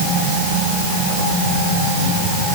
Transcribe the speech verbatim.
(no speech)